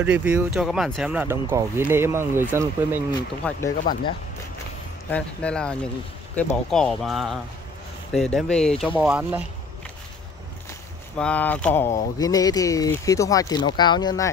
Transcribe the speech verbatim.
Review cho các bạn xem là đồng cỏ Guinea mà người dân quê mình thu hoạch đây các bạn nhé. Đây, đây là những cái bó cỏ mà để đem về cho bò ăn đây. Và cỏ Guinea thì khi thu hoạch thì nó cao như thế này.